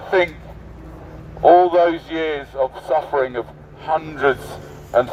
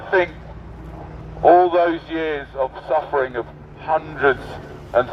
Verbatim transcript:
I think all those years of suffering of hundreds and